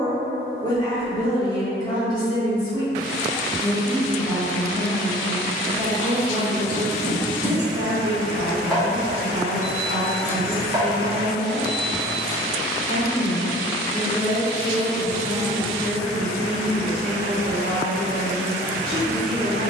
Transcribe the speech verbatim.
with affability and condescending sweetness, with easy like companionship, and I always wanted to sit proudly and proudly, and the red field is not here to see you to take over the body of the